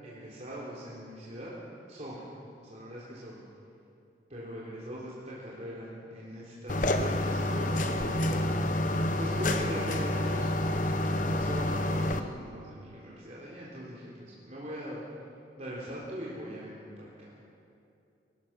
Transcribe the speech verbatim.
Egresados en mi ciudad, sobran, o sea, la verdad es que sobran. Pero egresados de esta carrera en esta ciudad, pues creo que ya tenemos más o menos de mi universidad allá. Entonces dije, pues me voy a dar el salto y voy a irme para acá.